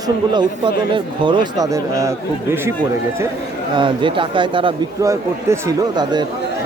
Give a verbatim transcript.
ফসলগুলো উৎপাদনের খরচ তাদের খুব বেশি পড়ে গেছে, যে টাকায় তারা বিক্রয় করতেছিল তাদের